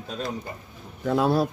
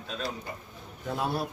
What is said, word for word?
उनका क्या नाम है?